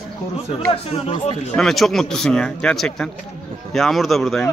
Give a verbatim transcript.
Mehmet çok mutlusun ya gerçekten. Yağmur da buradayım.